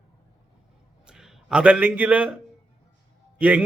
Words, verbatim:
അതല്ലെങ്കിൽ